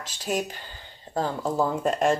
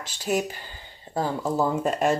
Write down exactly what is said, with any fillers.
tape um, along the edge